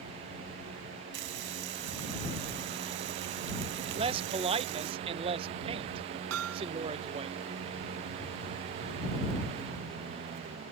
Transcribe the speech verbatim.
Less politeness and less paint, Signoret's way.